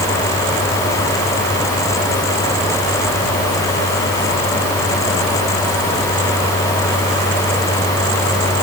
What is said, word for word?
(no speech)